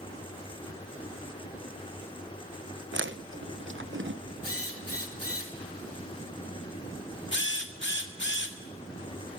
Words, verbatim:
(no speech)